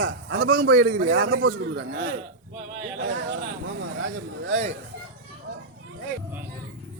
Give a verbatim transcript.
அந்த பக்கம் போய் எடுக்கிறியா? அங்கே போச்சு கொடுக்குறாங்க.